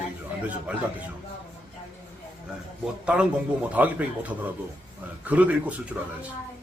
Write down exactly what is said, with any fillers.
안 되죠. 말도 안 되죠. 네, 뭐 다른 공부 뭐 더하기 빼기 못하더라도 네, 글을 읽고 쓸 줄 알아야지.